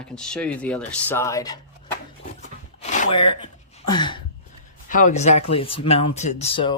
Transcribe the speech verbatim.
I can show you the other side where how exactly it's mounted. So